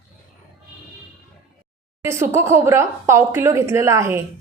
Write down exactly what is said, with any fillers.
ते सुकं खोबरं पाव किलो घेतलेलं आहे.